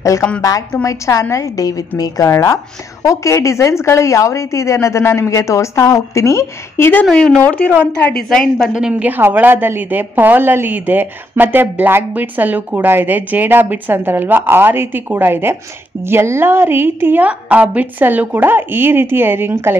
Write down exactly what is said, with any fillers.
Welcome back to my channel day with me Kannada. Okay, ಡಿಸೈನ್ಸ್ಗಳು ಯಾವ ರೀತಿ ಇದೆ ಅನ್ನೋದನ್ನು ನಿಮಗೆ ತೋರಿಸ್ತಾ ಹೋಗ್ತೀನಿ. ಇದನ್ನು ನೀವು ನೋಡ್ತಿರೋಂಥ ಡಿಸೈನ್ ಬಂದು ನಿಮಗೆ ಹವಳದಲ್ಲಿದೆ, ಪರ್ಲಲ್ಲಿ ಇದೆ, ಮತ್ತು ಬ್ಲ್ಯಾಕ್ ಬಿಟ್ಸಲ್ಲೂ ಕೂಡ ಇದೆ, ಜೇಡಾ ಬಿಟ್ಸ್ ಅಂತಾರಲ್ವ ಆ ರೀತಿ ಕೂಡ ಇದೆ. ಎಲ್ಲ ರೀತಿಯ ಬಿಟ್ಸಲ್ಲೂ ಕೂಡ ಈ ರೀತಿಯ ಇಯರಿಂಗ್ ಕಲೆಕ್ಷನ್